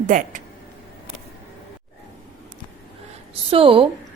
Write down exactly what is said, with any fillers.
that. So